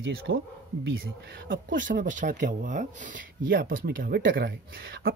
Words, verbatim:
इसको बी से। अब कुछ समय पश्चात क्या हुआ, ये आपस में क्या हुए, टकराए। अब